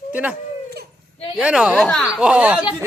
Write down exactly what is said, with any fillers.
Tin na. Yan o. Oh. Oh.